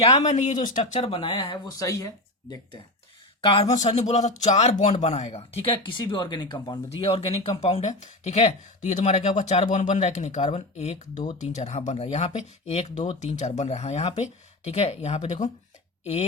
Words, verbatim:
क्या मैंने ये जो स्ट्रक्चर बनाया है वो सही है? देखते हैं। कार्बन सर ने बोला था चार बॉन्ड बनाएगा, ठीक है, किसी भी ऑर्गेनिक कंपाउंड में। तो ये ऑर्गेनिक कंपाउंड है, ठीक है, तो ये तुम्हारा क्या होगा, चार बॉन्ड बन रहा है कि नहीं? कार्बन एक दो तीन चार, हाँ बन रहा है। यहाँ पे एक दो तीन चार बन रहा है, हाँ यहाँ पे, ठीक है, यहाँ पे देखो